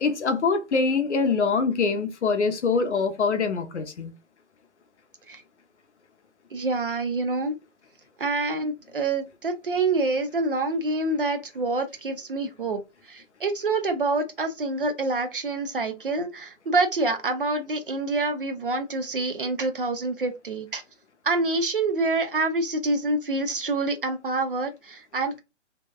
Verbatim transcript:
It's about playing a long game for a soul of our democracy. Yeah, you know. And uh, the thing is, the long game, that's what gives me hope. It's not about a single election cycle, but yeah, about the India we want to see in two thousand fifty. A nation where every citizen feels truly empowered and